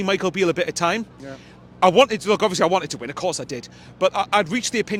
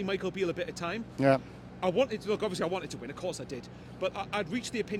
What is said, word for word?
Michael Beale a bit of time. Yeah. I wanted to, look, obviously I wanted to win, of course I did, but I, I'd reached the opinion